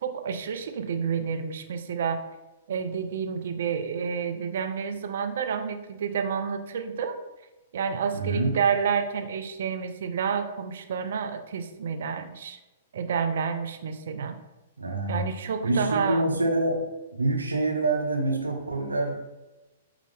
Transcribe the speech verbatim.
Çok aşırı şekilde güvenirmiş. Mesela e, dediğim gibi e, dedemlerin zamanında rahmetli dedem anlatırdı. Yani askere Hı. giderlerken eşleri mesela komşularına teslim edermiş. Ederlermiş mesela. Yani Ha. çok Biz şimdi daha mesela büyük şehirlerde, metropollerden